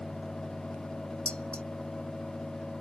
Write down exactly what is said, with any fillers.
(no speech)